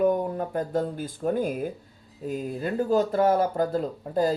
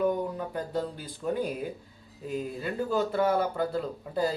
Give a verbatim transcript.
ఉన్న పెద్దలను తీసుకొని ఈ రెండు గోత్రాల ప్రజలు అంటే